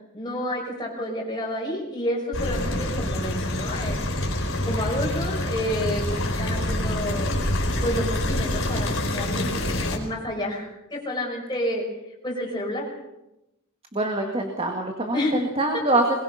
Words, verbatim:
No hay que estar todo el día pegado ahí y eso solamente es por momentos, ¿no? Eh, como adultos, eh, pues están haciendo pues lo posible, ¿no? Para que hay más allá que solamente pues el celular. Bueno, lo intentamos, lo estamos intentando. Hace